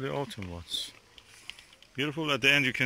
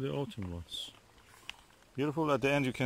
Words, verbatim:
The autumn ones. Beautiful. At the end you can